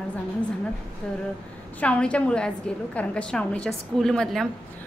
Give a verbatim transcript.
जाणार जाणार तर श्रावणीच्या मुळे आज गेलो, कारण का श्रावणीच्या स्कूलमधल्या